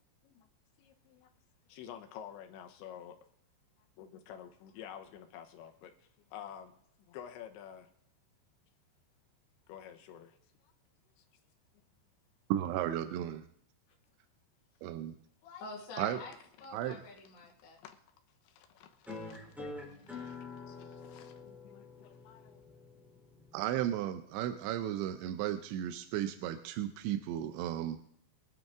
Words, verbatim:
She's on the call right now, so we'll just kind of, yeah, I was going to pass it off, but um, go ahead. Uh, go ahead, Shorter. Hello, how are y'all doing? Um, oh, sorry, I, I spoke I, already, Martha. I am. Uh, I I was uh, invited to your space by two people. Um,